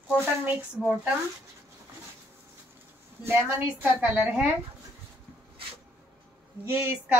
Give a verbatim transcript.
cotton mix bottom, lemon इसका colour है, ये इसका